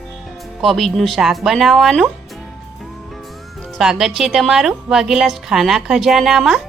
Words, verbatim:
કોબીજનું શાક બનાવવાનું. સ્વાગત છે તમારું વાઘેલા ખાના ખજાનામાં.